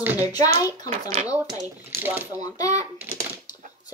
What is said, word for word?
when they're dry. Comment down below if I, you also want that.